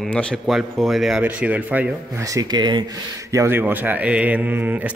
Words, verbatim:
No sé cuál puede haber sido el fallo, así que ya os digo, o sea, en